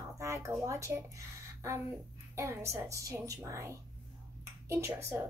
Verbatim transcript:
all that, go watch it. Um, and I'm excited to change my intro, so